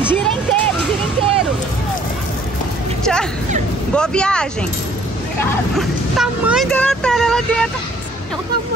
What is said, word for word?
Gira inteiro, gira inteiro. Tchau. Boa viagem. Obrigada. Tamanho da Natália lá dentro. É o tamanho.